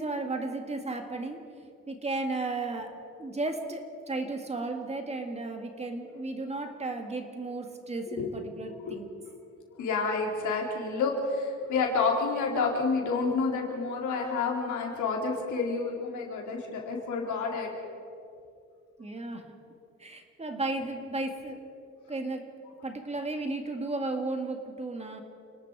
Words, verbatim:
or what is it is happening, we can uh, just try to solve that, and uh, we can we do not uh, get more stress in particular things. Yeah, exactly. Look, we are talking, we are talking. We don't know that tomorrow I have my project schedule. Oh my god, I should have, I forgot it. Yeah. Uh, by the by s- in a particular way, we need to do our own work too now.